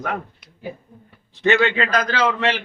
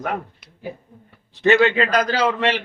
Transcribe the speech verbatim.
stay vacant ಆದ್ರೆ ಅವ್ರ ಮೇಲೆ